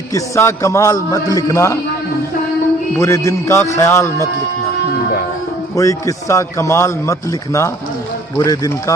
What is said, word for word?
किस्सा कमाल मत लिखना, बुरे दिन का ख्याल मत लिखना। कोई किस्सा कमाल मत लिखना, बुरे दिन का